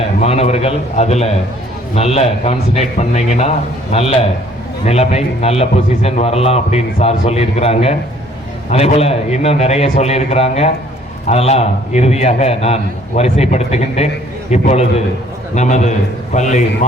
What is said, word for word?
மாணவர்கள் அதில் நல்ல கான்சன்ட்ரேட் பண்ணீங்கன்னா நல்ல நிலைமை நல்ல பொசிஷன் வரலாம் அப்படின்னு சார் சொல்லியிருக்கிறாங்க. அதே போல் இன்னும் நிறைய சொல்லியிருக்கிறாங்க. அதெல்லாம் இறுதியாக நான் வரிசைப்படுத்துகின்றேன். இப்பொழுது நமது பள்ளி